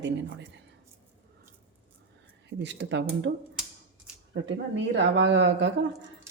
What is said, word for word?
ಇದೀನಿ ನೋಡಿ. ಇದಿಷ್ಟು ತಗೊಂಡು ರೊಟ್ಟಿನ ನೀರು ಆವಾಗ